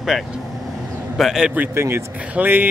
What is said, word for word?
But everything is clean.